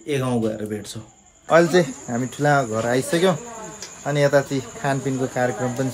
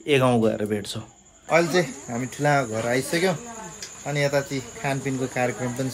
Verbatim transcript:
ए गाउँ गएर भेट्छौँ। अहिले चाहिँ हामी ठुला घर आइसक्यौँ अनि यता चाहिँ खानपिनको कार्यक्रम पनि